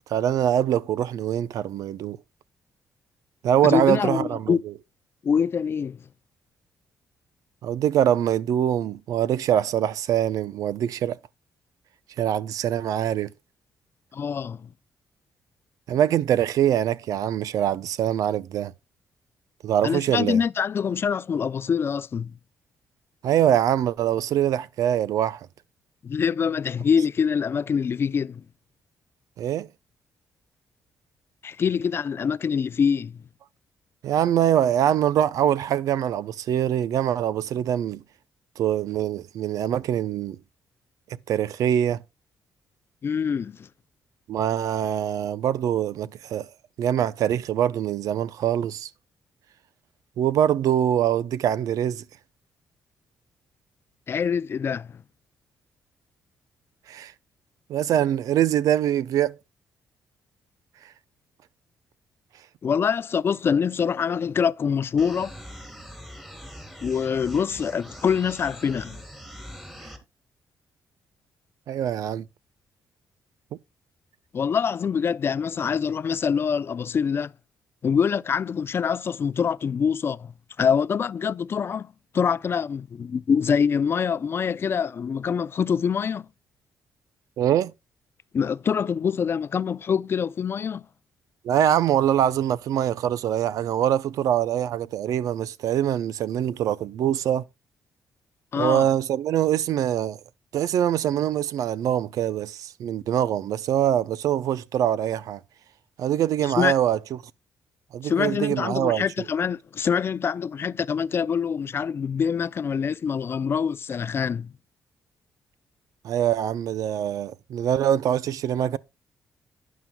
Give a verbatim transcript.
تعالى انا اقابلك ونروح نوينت هرم ميدون. ده اول حاجه هتودينا تروح على هرم ميدون. وايه تاني ايه؟ اوديك هرم ميدون واوريك شارع صلاح سالم واديك شارع شارع عبد السلام عارف. اه. اماكن تاريخيه هناك يا عم، شارع عبد السلام عارف ده، انا متعرفوش سمعت ولا ان ايه؟ انت عندكم شارع اسمه الاباصيري اصلا. ايوه يا عم، ده لو وصلي ده حكايه الواحد. ليه بقى؟ ما تحكي لي كده الاماكن اللي فيه كده. ايه احكي لي كده عن الاماكن اللي فيه. يا عم، ايوه يا عم، نروح اول حاجه جامع الاباصيري. جامع الاباصيري ده من من من الاماكن التاريخيه. امم. ما برضو مك... جامع تاريخي برضو من زمان خالص. وبرضو اوديك عند رزق. ايه الرزق ده؟ مثلا رزق ده بيبيع. والله يا اسطى بص، انا نفسي اروح اماكن كده تكون مشهوره، وبص كل الناس عارفينها. ايوه يا عم. والله العظيم بجد، يعني مثلا عايز اروح مثلا اللي هو الاباصيري ده، وبيقول لك عندكم شارع اصلا اسمه ترعه البوصه. هو ده بقى بجد ترعه ترعه كده، زي ميه ميه كده، مكان مبحوث وفيه ميه. ايه؟ ترعه البوصه ده مكان مبحوث كده وفيه ميه. لا يا عم والله العظيم ما في ميه خالص ولا اي حاجه، ولا في ترعه ولا اي حاجه تقريبا، بس تقريبا مسمينه ترعه البوصه. هو اه. مسمينه اسم، تحس انهم مسمينهم اسم على دماغهم كده، بس من دماغهم، بس هو بس هو مفيهوش ترعه ولا اي حاجه. اديك تيجي معايا سمعت وهتشوف. اديك سمعت ان تيجي انت معايا عندكم حته وهتشوف. كمان سمعت ان انت عندكم حته كمان كده، بيقول له مش عارف بتبيع مكن ولا اسمها الغمراوي السلخان. ايوه يا عم، ده ده لو انت عاوز تشتري مكنه.